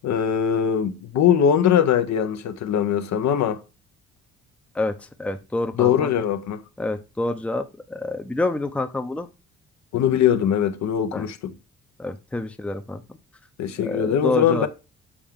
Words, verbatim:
Ee, Bu Londra'daydı yanlış hatırlamıyorsam ama Evet, evet doğru doğru kankam. cevap mı? Evet doğru cevap. Ee, biliyor muydun kankam bunu? Bunu biliyordum, evet, bunu Evet, okumuştum. evet tebrik ederim kankam. Ee, Teşekkür ederim. O doğru zaman ben cevap.